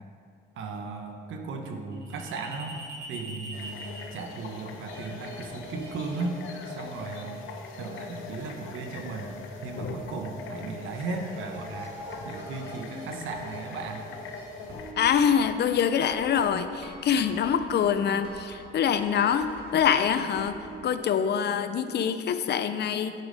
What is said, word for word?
ờ, cái cô chủ khách sạn á, tìm trả thù và tìm ra cái số kim cương á, xong rồi trở lại ký là một viên cho mình, nhưng mà cuối cùng lại bị lấy hết và gọi là để duy trì cái khách sạn này các bạn. À, tôi nhớ cái đoạn đó rồi. Cái đoạn đó mắc cười mà. Cái đoạn đó với lại á hả, cô chủ uh, duy trì khách sạn này